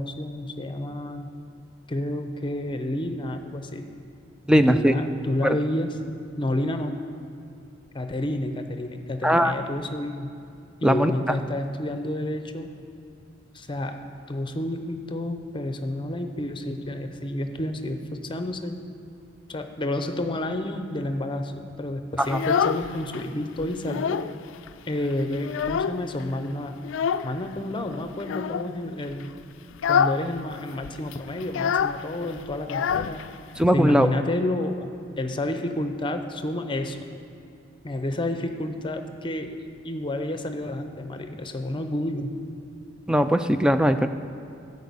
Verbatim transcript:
Se llama, creo que Lina, algo así. Lina, sí. Lina, tú la Bueno, veías, no, Lina no, Caterine, Caterine, Caterine, ella ah, tuvo su hijo. la Y mientras monita. estaba estudiando Derecho, o sea, tuvo su hijo y todo, pero eso no la impidió seguir, siguió estudiando, siguió esforzándose. O sea, de verdad se tomó el año del embarazo, pero después siguió Ajá. esforzándose con su hijo y todo y salió. Eh, ¿cómo se llama eso? Magna, magna cum laude, no me acuerdo cómo es el, el- cuando eres el, ma- el máximo promedio, el máximo todo en toda la carrera. Suma cum laude. Imagínate lo, esa dificultad, suma eso. Es de esa dificultad que igual ella salió adelante, marico. Eso es un orgullo. No, pues sí, claro, hay, pero